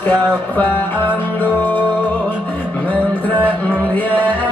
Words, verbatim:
scappando mentre non riesco